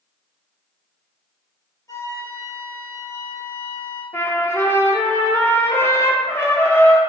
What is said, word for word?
(no speech)